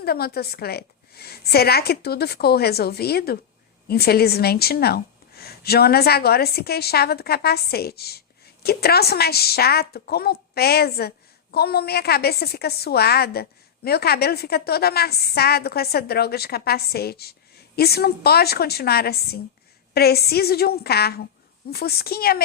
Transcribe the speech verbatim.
da motocicleta. Será que tudo ficou resolvido? Infelizmente não. Jonas agora se queixava do capacete. Que troço mais chato, como pesa, como minha cabeça fica suada, meu cabelo fica todo amassado com essa droga de capacete. Isso não pode continuar assim. Preciso de um carro, um fusquinha